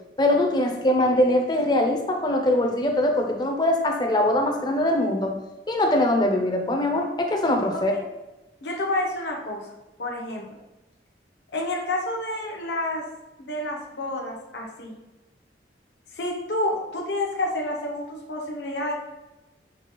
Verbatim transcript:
Pero tú tienes que mantenerte realista con lo que el bolsillo te dé, porque tú no puedes hacer la boda más grande del mundo y no tener dónde vivir después, mi amor. Es que eso no procede. Yo te voy a decir una cosa, por ejemplo. En el caso de las, de las bodas, así, si tú, tú tienes que hacerla según tus posibilidades,